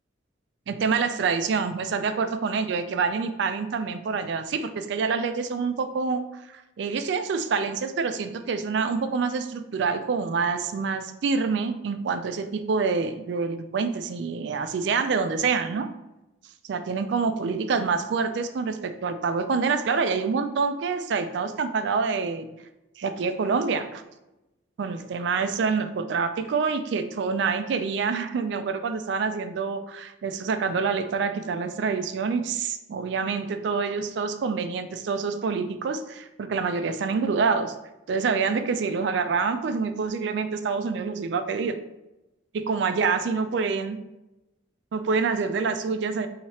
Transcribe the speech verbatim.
El tema de la extradición, ¿estás de acuerdo con ello? De que vayan y paguen también por allá. Sí, porque es que allá las leyes son un poco, eh, ellos tienen sus falencias, pero siento que es una un poco más estructurada y como más, más firme en cuanto a ese tipo de, de delincuentes, y así sean de donde sean, ¿no? O sea, tienen como políticas más fuertes con respecto al pago de condenas. Claro, y hay un montón que extraditados que han pagado de, de aquí de Colombia, con el tema de eso del narcotráfico, y que todo nadie quería. Me acuerdo cuando estaban haciendo eso, sacando la ley para quitar la extradición, y pss, obviamente todos ellos, todos convenientes, todos esos políticos, porque la mayoría están engrudados. Entonces sabían de que si los agarraban, pues muy posiblemente Estados Unidos los iba a pedir. Y como allá sí no pueden, no pueden hacer de las suyas,